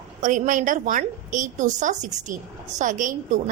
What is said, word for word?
remainder one, eight twos are sixteen. So again two.